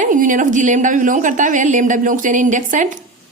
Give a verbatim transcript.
union of g lambda भी belong करता है, where lambda belongs to N index set